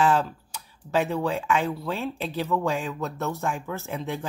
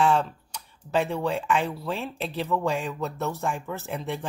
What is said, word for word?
Um, by the way, I win a giveaway with those diapers, and they're going